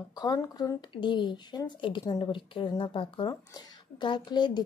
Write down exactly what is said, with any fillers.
Congruent deviations எப்படி கண்டுபிடிக்கிறதுன்னு பார்க்குறோம். Calculate the